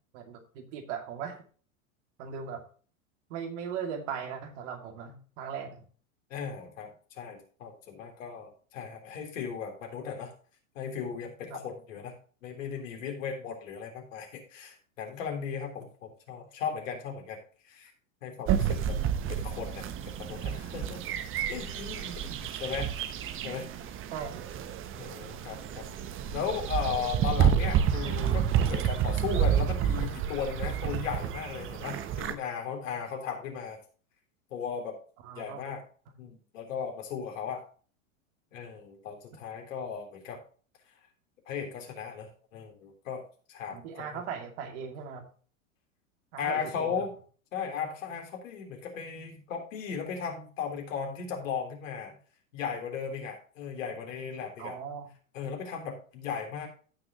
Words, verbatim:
เหมือนแบบดิบๆอะผมว่ามันดูแบบไม่ไม่เวอร์เกินไปนะสำหรับผมนะภาคแรกอะอ่าครับใช่ก็ส่วนมากก็ใช่ครับให้ฟิลแบบมนุษย์อะเนาะให้ฟิลยังเป็นคนครับอยู่นะไม่ไม่ได้มีเวทเวทมนต์หรืออะไรมากมายหนังกำลังดีครับผมผมชอบชอบเหมือนกันชอบเหมือนกันให้ความรู้สึกแบบเป็นคนนะเป็นมนุษย์นะใช่ไหมใช่ไหมใช่เออครับครับแล้วเอ่อตอนหลังเนี่ยคือก็เกิดการต่อสู้กันแล้วมันมีอีกตัวหนึงนะตัวใหญ่มากเลยเห็นปะที่คุณอาเขาอาเขาทำขึ้นมาตัวแบบอ๋ใหญ่มากออืมแล้วก็มาสู้กับเขาอะ เออตอนสุดท้ายก็เหมือนกับพระเอกก็ชนะเนอะเออก็ฉากที่อาร์เขาใส่ใส่เองใช่ไหมครับอาร์อาใส่ชุดเขาเองด้วยใช่อาเขาอาเขาไปเหมือนกับไปก๊อปปี้แล้วไปทำต่อปฏิกรณ์ที่จำลองขึ้นมาใหญ่กว่าเดิมอีกอ่ะเออใหญ่กว่าในแลบอีกอ๋ออ่ะเออแล้วไปทำแบบใหญ่มาก